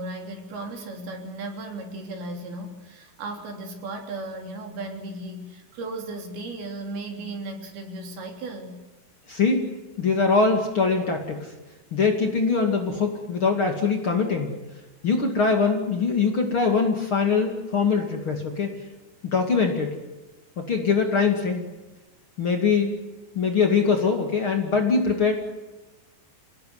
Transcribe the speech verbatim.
I get promises that never materialize, you know. After this quarter, you know, when we close this deal, maybe next review cycle. See, these are all stalling tactics. They're keeping you on the hook without actually committing. You could try one. You, you could try one final formal request. Okay, document it. Okay, give a time frame, maybe maybe a week or so. Okay, and but be prepared.